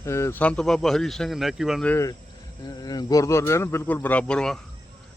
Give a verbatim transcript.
ਸੰਤ ਬਾਬਾ ਹਰੀ ਸਿੰਘ ਨੈਕੀਵੰਦ ਦੇ ਗੁਰਦੁਆਰੇ ਦੇ ਬਿਲਕੁਲ ਬਰਾਬਰ ਵਾ।